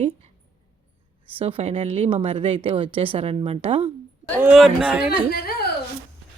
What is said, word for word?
So finally మా మరిది అయితే వచ్చేసారనమాట.